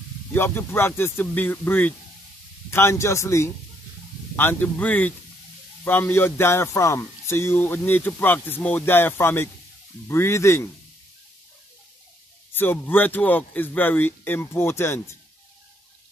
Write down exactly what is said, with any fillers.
You have to practice to be, breathe consciously and to breathe from your diaphragm. So you would need to practice more diaphragmic breathing. So breath work is very important.